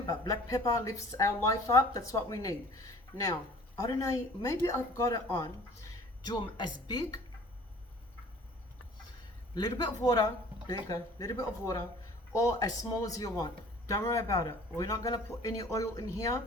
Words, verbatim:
Uh, black pepper lifts our life up. That's what we need. Now, I don't know, maybe I've got it on. Do them as big. A little bit of water. There you go. A little bit of water. Or as small as you want. Don't worry about it. We're not going to put any oil in here